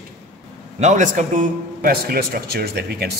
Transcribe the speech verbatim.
Now let's come to vascular structures that we can see.